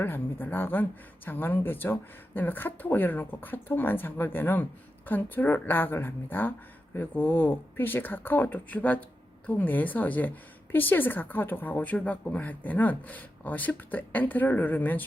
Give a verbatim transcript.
합니다. 락은 잠가는 게죠. 그 다음에 카톡을 열어놓고 카톡만 잠글 때는 컨트롤 락을 합니다. 그리고 피씨 카카오톡 줄바꿈 내에서 이제 피씨에서 카카오톡하고 줄바꿈을 할 때는 어, 시프트 엔터를 누르면